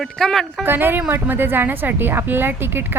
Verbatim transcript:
कमान कनेरी मठ मध्ये जाण्यासाठी आपल्याला तिकीट